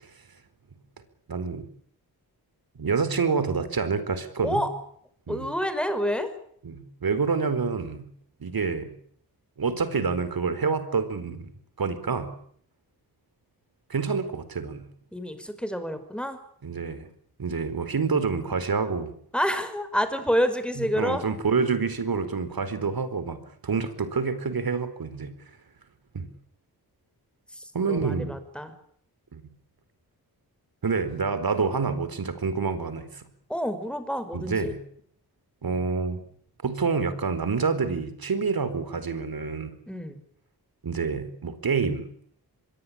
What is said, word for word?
나는 여자친구가 더 낫지 않을까 싶거든. 어? 음, 의외네? 왜? 음. 왜 그러냐면 이게 어차피 나는 그걸 해왔던 거니까 괜찮을 것 같아, 나는. 이미 익숙해져 버렸구나? 이제, 이제 뭐 힘도 좀 과시하고, 아, 좀 보여주기 어, 식으로? 좀 보여주기 식으로 좀 과시도 하고, 막 동작도 크게 크게 해갖고, 이제, 음, 너 말이 하면은, 맞다. 음. 근데 나, 나도 하나 뭐 진짜 궁금한 거 하나 있어. 어, 물어봐, 뭐든지. 이제, 어, 보통 약간 남자들이 취미라고 가지면은, 응, 이제 뭐 게임,